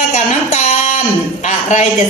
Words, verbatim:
กับน้ำตาลอะไรจะ